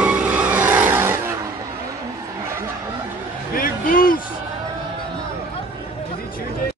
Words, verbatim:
Big boost. Is he chewing?